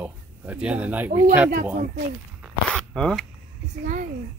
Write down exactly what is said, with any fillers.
At the yeah. end of the night, we oh, kept one. Something. Huh? It's lying.